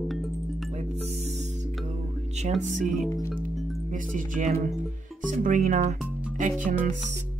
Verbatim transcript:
Let's go. Chansey, Misty's Gem, Sabrina, Ekans,